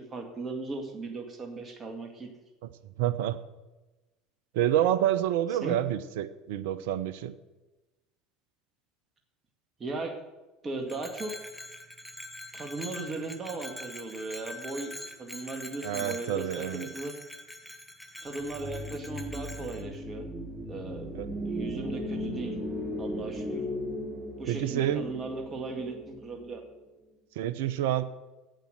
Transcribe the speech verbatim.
farklılığımız olsun. bir doksan beş kalmak iyidir. Dezavantajları oluyor mu ya bir doksan beşin? Ya daha çok kadınlar üzerinde avantajı oluyor ya. Boy, kadınlar biliyorsun evet, boy göstergesi. Kadınlara yaklaşımım daha kolaylaşıyor. Ee, yüzüm de kötü değil. Allah'a şükür. Bu Peki şekilde senin, kadınlarla kolay bir iletişim kurabiliyor. Senin için şu an